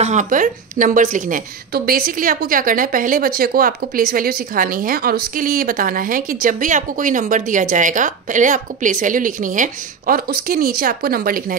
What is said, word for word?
यहाँ पर नंबर्स लिखने हैं। तो बेसिकली आपको क्या करना है, पहले बच्चे को आपको प्लेस वैल्यू सिखानी है और उसके लिए ये बताना है कि जब भी आपको कोई नंबर दिया जाएगा पहले आपको प्लेस वैल्यू लिखनी है और उसके नीचे आपको नंबर लिखना है।